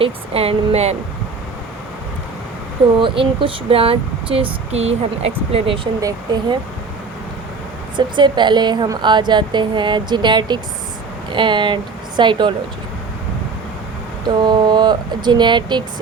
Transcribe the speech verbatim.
Mathematics and ma'am. तो इन कुछ branches की हम एक्सप्लेनेशन देखते हैं। सबसे पहले हम आ जाते हैं जेनेटिक्स एंड साइटोलॉजी। तो जेनेटिक्स